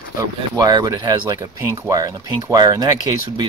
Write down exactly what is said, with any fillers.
a red wire, but it has like a pink wire, and the pink wire in that case would be